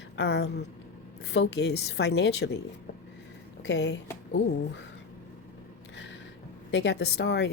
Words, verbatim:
um, focus financially. Okay. Ooh. They got the star